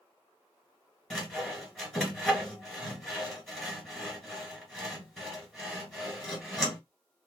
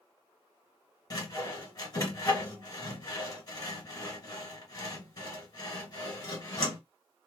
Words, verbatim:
(no speech)